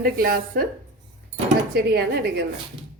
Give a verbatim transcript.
രണ്ട് ഗ്ലാസ് പച്ചരിയാണ് എടുക്കുന്നത്.